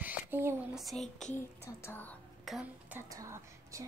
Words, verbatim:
And you wanna say, Kitata, come tata,